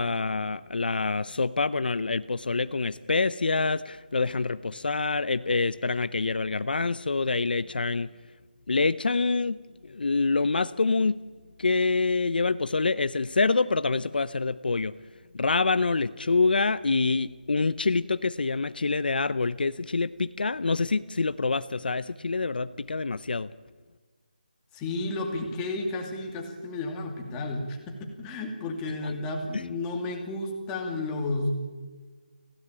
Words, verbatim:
la, la sopa, bueno, el, el pozole con especias, lo dejan reposar, eh, eh, esperan a que hierva el garbanzo, de ahí le echan, le echan lo más común que lleva el pozole es el cerdo, pero también se puede hacer de pollo. Rábano, lechuga y un chilito que se llama chile de árbol, que ese chile pica, no sé si, si lo probaste, o sea, ese chile de verdad pica demasiado. Sí, lo piqué y casi, casi me llevan al hospital. Porque de verdad no me gustan los,